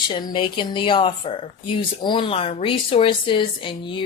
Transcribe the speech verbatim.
making the offer. Use online resources and use